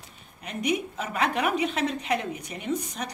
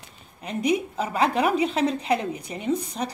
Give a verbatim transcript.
عندي أربعة غرام ديال خميره الحلويات، يعني نص هاد